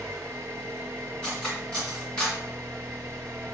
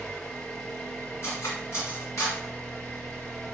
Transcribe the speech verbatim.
(no speech)